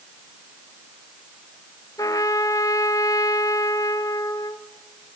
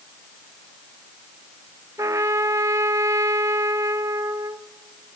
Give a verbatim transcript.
(no speech)